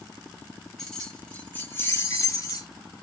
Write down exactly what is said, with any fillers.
(no speech)